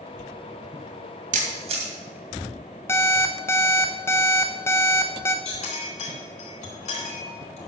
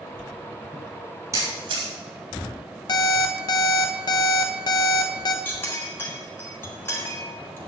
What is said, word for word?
(no speech)